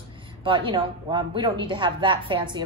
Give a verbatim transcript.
But, you know, um, we don't need to have that fancy